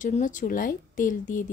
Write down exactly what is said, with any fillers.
জন্য চুলায় তেল দিয়ে